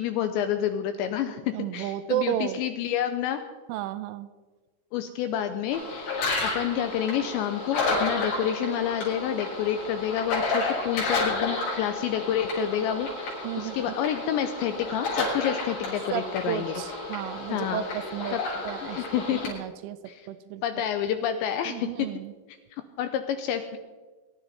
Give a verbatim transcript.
भी बहुत ज्यादा जरूरत है ना। वो तो तो ब्यूटी स्लीप लिया अपना। हाँ हाँ। उसके बाद में अपन क्या करेंगे, शाम को अपना डेकोरेशन वाला आ जाएगा, डेकोरेट कर देगा वो अच्छे से, पूल का एकदम क्लासी डेकोरेट कर देगा वो। हम्म उसके बाद, हम्म, और एकदम एस्थेटिक, हाँ सब कुछ एस्थेटिक डेकोरेट सब करवाएंगे। कुछ, हाँ मुझे हाँ बहुत पसंद है, सब एस्थेटिक होना चाहिए सब कुछ, पता बिल्कुल। है, मुझे पता है। हम्म और तब तक शेफ